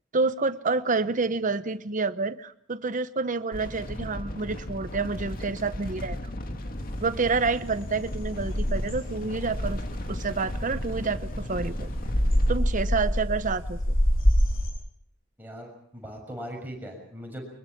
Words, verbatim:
तो उसको, और कल भी तेरी गलती थी अगर, तो तुझे उसको नहीं बोलना चाहिए कि हाँ मुझे छोड़ दे, मुझे तेरे साथ नहीं रहना। वो तेरा राइट बनता है कि तूने गलती कर है, तो तू ही जाकर उस, उससे बात कर, तू ही जाकर उसको सॉरी बोल। तुम छह साल से अगर साथ हो तो। यार बात तुम्हारी ठीक है, मुझे